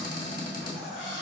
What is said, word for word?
(no speech)